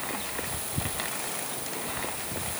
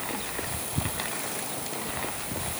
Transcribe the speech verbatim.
(no speech)